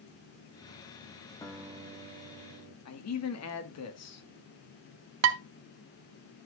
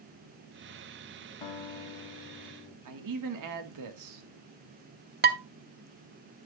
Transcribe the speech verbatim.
I even add this.